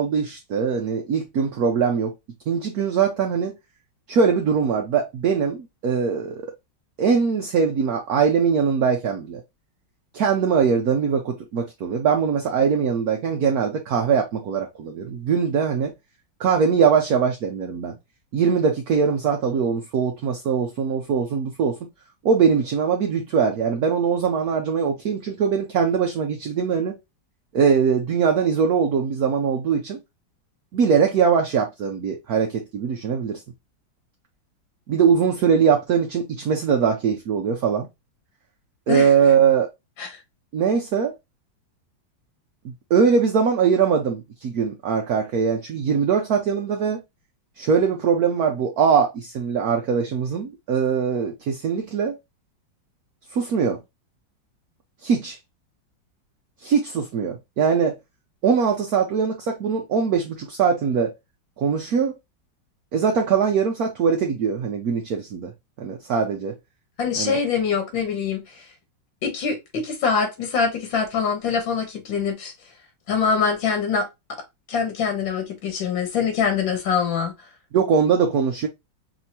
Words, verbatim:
aldı işte. Hani ilk gün problem yok. İkinci gün zaten hani şöyle bir durum var. Ben, benim e, en sevdiğim ailemin yanındayken bile kendime ayırdığım bir vakit, vakit oluyor. Ben bunu mesela ailemin yanındayken genelde kahve yapmak olarak kullanıyorum. Günde hani kahvemi yavaş yavaş demlerim ben. yirmi dakika yarım saat alıyor onu soğutması olsun, o su olsun, bu su olsun. O benim için ama bir ritüel. Yani ben onu o zaman harcamaya okeyim. Çünkü o benim kendi başıma geçirdiğim ve hani e, dünyadan izole olduğum bir zaman olduğu için bilerek yavaş yaptığım bir hareket gibi düşünebilirsin. Bir de uzun süreli yaptığım için içmesi de daha keyifli oluyor falan. Ee, neyse. Öyle bir zaman ayıramadım iki gün arka arkaya. Yani çünkü yirmi dört saat yanımda ve şöyle bir problem var. Bu A isimli arkadaşımızın e, kesinlikle susmuyor. Hiç. Hiç susmuyor. Yani on altı saat uyanıksak bunun on beş buçuk saatinde konuşuyor. E zaten kalan yarım saat tuvalete gidiyor hani gün içerisinde. Hani sadece. Hani Hani şey de mi yok ne bileyim. iki, iki saat, bir saat, iki saat falan telefona kilitlenip tamamen kendine kendi kendine vakit geçirme, seni kendine salma. yok onda da konuşuyor.